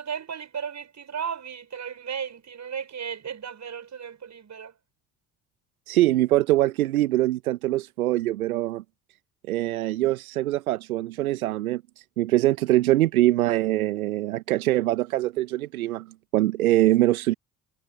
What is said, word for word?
tempo libero che ti trovi te lo inventi, non è che è davvero il tuo tempo libero. Sì, mi porto qualche libro, ogni tanto lo sfoglio, però eh, io sai cosa faccio? Quando c'ho un esame mi presento tre giorni prima e a ca- cioè vado a casa tre giorni prima quando- e me lo studio